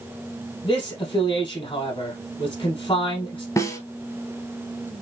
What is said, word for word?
This affiliation, however, was confined